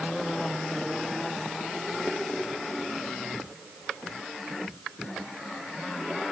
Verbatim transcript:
(no speech)